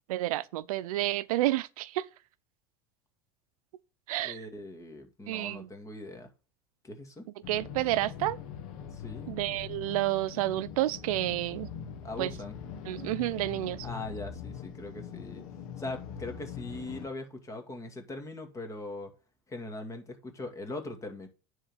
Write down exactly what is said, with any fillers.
Pederasmo, pe- de pederastia. Eh, no, no Sí. tengo idea. ¿Qué es eso? ¿De qué es pederasta? Sí, De los adultos que, pues, abusan. mm, ujú, de niños. Ah, ya, sí, sí, creo que sí. O sea, creo que sí lo había escuchado con ese término, pero generalmente escucho el otro término.